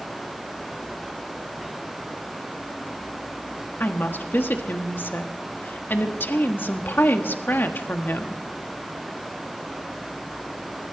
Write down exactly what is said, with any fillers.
"I must visit him," he said, "and obtain some pious grant from him."